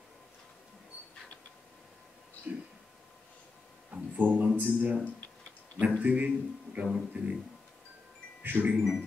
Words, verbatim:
four months in the Nagtivi, ಊಟ ಮಾಡ್ತೀವಿ, shooting ಮಾಡ್ತೀವಿ.